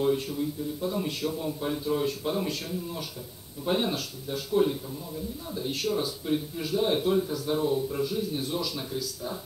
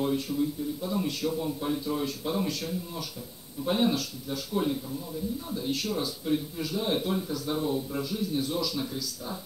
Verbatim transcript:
выпили, потом еще, по-моему, пол-литровича, потом еще немножко. Ну, понятно, что для школьника много не надо. Еще раз предупреждаю, только здоровый образ жизни, ЗОЖ на крестах.